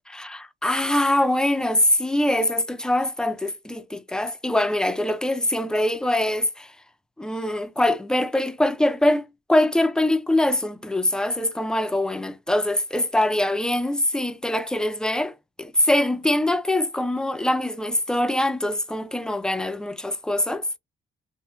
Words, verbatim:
Ah, bueno, sí, eso he escuchado bastantes críticas. Igual, mira, yo lo que siempre digo es, mm, cual- ver peli- cualquier, ver cualquier película es un plus, ¿sabes? Es como algo bueno. Entonces, estaría bien si te la quieres ver. Se entiendo que es como la misma historia, entonces como que no ganas muchas cosas.